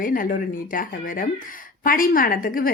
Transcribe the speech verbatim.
நல்ல ஒரு நீட்டாக வரும் படிமானத்துக்கு